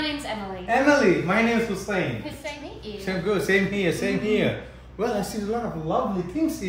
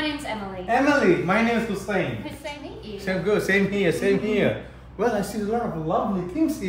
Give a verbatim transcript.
My name's Emily. Emily, my name is Hussein. Hussein, same here. Same good, same here, same here. Well, I see a lot of lovely things here.